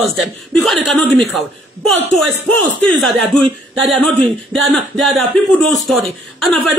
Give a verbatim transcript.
them because they cannot give me crowd. But to expose things that they are doing, that they are not doing, they are not, they are, that people don't study. And if I don't